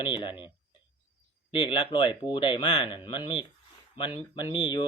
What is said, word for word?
นี่แหละนี่เลขหลักร้อยปูได้มานั่นมันมีมันมันมีอยู่